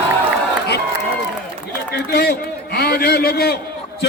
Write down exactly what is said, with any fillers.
कहते हो आज है लोगों